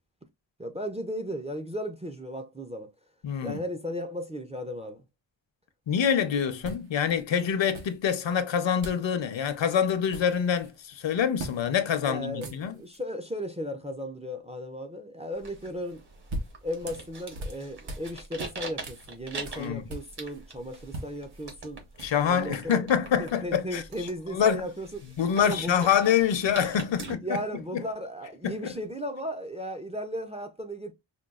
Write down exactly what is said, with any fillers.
Ya bence de iyiydi. Yani güzel bir tecrübe baktığın zaman. Yani her Hmm. insan yapması gerekiyor Adem abi. Niye öyle diyorsun? Yani tecrübe edip de sana kazandırdığı ne? Yani kazandırdığı üzerinden söyler misin bana? Ne kazandı mesela? Ee, şöyle, şöyle şeyler kazandırıyor Adem abi. Yani örnek veriyorum, en basitinden e, ev işlerini sen yapıyorsun. Yemeği sen Hmm. yapıyorsun. Çamaşırı sen yapıyorsun. Ondan Şahane. sonra te- te- te- temizliği sen Bunlar yapıyorsun. bunlar Ama bu, şahaneymiş ya. yani bunlar iyi bir şey değil ama ya ilerleyen hayatta ne